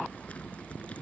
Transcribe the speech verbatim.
(no speech)